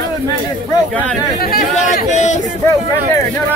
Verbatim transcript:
Good, man. It's broke right there. You got this. It's broke right there. No,